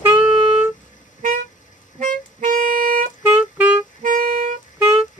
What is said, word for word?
(no speech)